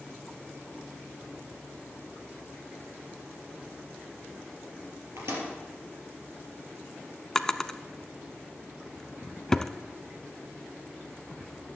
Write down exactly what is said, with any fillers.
(no speech)